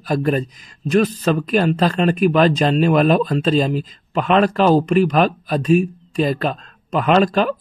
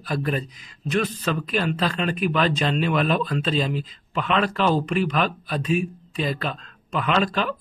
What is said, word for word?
अग्रज, जो सबके अंतःकरण की बात जानने वाला हो, अंतर्यामी। पहाड़ का ऊपरी भाग अधित्यय का, पहाड़ का